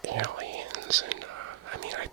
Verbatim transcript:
aliens and uh, I mean I